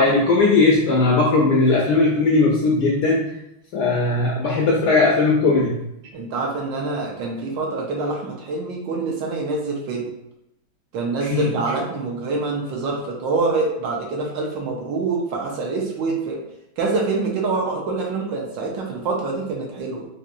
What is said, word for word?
الكوميدي قشطة، أنا باخرج من الأفلام الكوميدي مبسوط جدا، فبحب أتفرج على أفلام الكوميدي. انت عارف ان انا كان في فترة كده لأحمد حلمي كل سنة ينزل فيلم. كان نزل جعلتني مجرما، في ظرف طارق، بعد كده في ألف مبروك، في عسل أسود، في كذا فيلم كده ورا بعض. كل أفلامه كانت ساعتها في الفترة دي كانت حلوة.